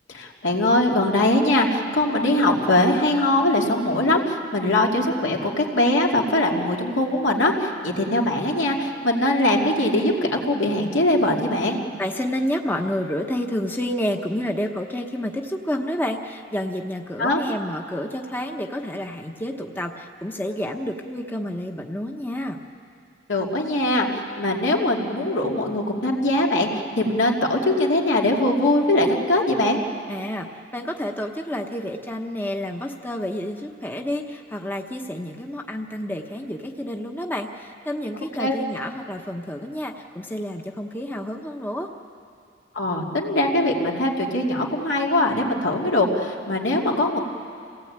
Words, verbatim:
Bạn ơi, gần đây á nha, con mình đi học về hay ho với lại sổ mũi lắm. Mình lo cho sức khỏe của các bé và với lại mọi người trong khu của mình á. Vậy thì theo bạn á nha, mình nên làm cái gì để giúp cả khu bị hạn chế lây bệnh với bạn? Bạn xin nên nhắc mọi người rửa tay thường xuyên nè, cũng như là đeo khẩu trang khi mà tiếp xúc gần đó bạn. Dọn dẹp nhà cửa Đó. nè, mở cửa cho thoáng để có thể là hạn chế tụ tập, cũng sẽ giảm được cái nguy cơ mà lây bệnh luôn á nha. Được á nha, mà nếu mình muốn rủ mọi người cùng tham gia bạn, thì mình nên tổ chức như thế nào để vừa vui với lại gắn kết vậy bạn? À, bạn có thể tổ chức là thi vẽ tranh nè, làm poster về giữ sức khỏe đi, hoặc là chia sẻ những cái món ăn tăng đề kháng giữa các gia đình luôn đó bạn. Thêm những cái trò chơi Ok. nhỏ hoặc là phần thưởng đó nha, cũng sẽ làm cho không khí hào hứng hơn nữa. Ờ, tính ra cái việc mà tham trò chơi nhỏ cũng hay quá à, để mình thử mới được. Mà nếu mà có một